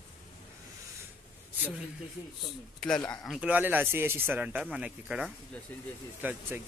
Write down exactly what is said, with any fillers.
ఇట్లా అంకుల్ వాళ్ళు ఇలా ఎసి చేసి ఇస్తారంట మనకి ఇక్కడ. ఇట్లా చెక్